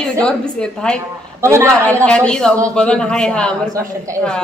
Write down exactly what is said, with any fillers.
gabar bis ay tahay oo badan hay ha marka